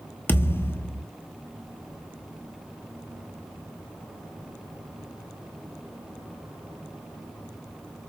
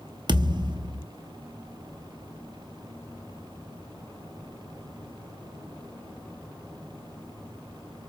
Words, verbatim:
(no speech)